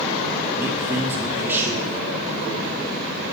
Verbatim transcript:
Make things like they should be.